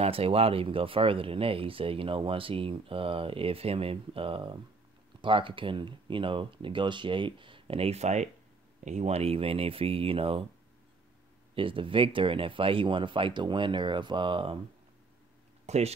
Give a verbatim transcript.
Deontay Wilder even go further than that. He said, you know, once he, uh, if him and uh, Parker can, you know, negotiate and they fight, and he want even if he, you know, is the victor in that fight, he want to fight the winner of um, Klitschko.